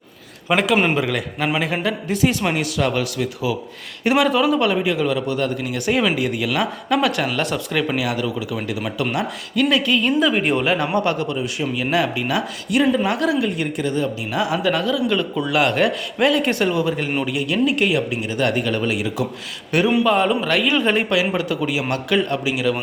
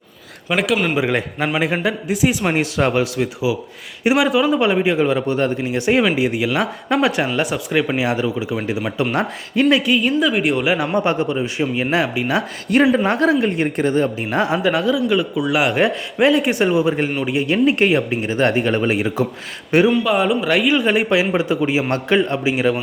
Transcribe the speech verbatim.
வணக்கம் நண்பர்களே, நான் Manikandan. This is Mani's travels with hope. இது மாதிரி தொடர்ந்து பல வீடியோக்கள் வரப்போது. அதுக்கு நீங்கள் செய்ய வேண்டியது எல்லாம் நம்ம சேனலில் சப்ஸ்கிரைப் பண்ணி ஆதரவு கொடுக்க வேண்டியது மட்டும்தான். இன்றைக்கி இந்த வீடியோவில் நம்ம பார்க்க போகிற விஷயம் என்ன அப்படின்னா, இரண்டு நகரங்கள் இருக்கிறது அப்படின்னா அந்த நகரங்களுக்குள்ளாக வேலைக்கு செல்பவர்களினுடைய எண்ணிக்கை அப்படிங்கிறது அதிக அளவில் இருக்கும். பெரும்பாலும் ரயில்களை பயன்படுத்தக்கூடிய மக்கள் அப்படிங்கிறவங்க